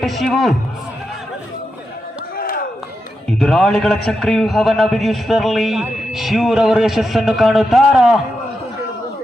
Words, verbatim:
ಎದುರಾಳಿಗಳ ಚಕ್ರವ್ಯೂಹವನ್ನು ಬಿಡಿಸುವುದರಲ್ಲಿ ಶಿವರವರು ಯಶಸ್ಸನ್ನು ಕಾಣುತ್ತಾರಾ?